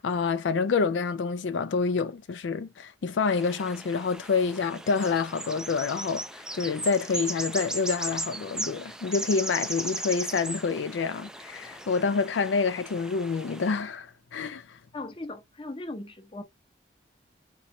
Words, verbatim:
啊、反正各种各样东西吧都有，就是你放一个上去，然后推一下，掉下来好多个，然后就是再推一下，就再又掉下来好多个，你就可以买就是一推三推这样。我当时看那个还挺入迷的。还有这种还有这种直播